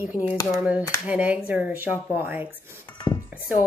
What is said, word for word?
You can use normal hen eggs or shop bought eggs. So